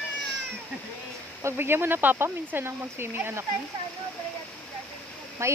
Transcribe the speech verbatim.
Pagbigyan mo na papa, minsan lang mag-swimming anak mo.